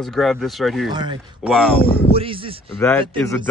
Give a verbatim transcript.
Let's grab this right here. All right. Wow. Oh, what is this? That, that is a